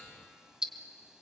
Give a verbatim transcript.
(no speech)